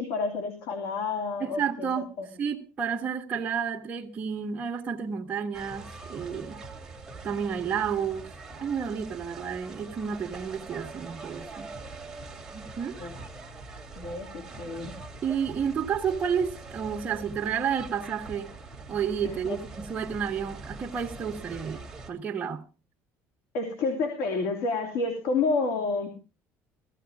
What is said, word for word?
para hacer escalada. Ok, Exacto, perfecto. sí, para hacer escalada, trekking, hay bastantes montañas, eh, también hay lagos. Es muy bonito, la verdad. He hecho una pequeña investigación sobre eso. Ujú. Ah, ve, qué chévere. Y, y en tu caso, ¿cuál es, o sea, si te regalan el pasaje hoy día y te dicen, súbete a un avión, ¿a qué país te gustaría ir? Cualquier lado. Es que depende, o sea, si es como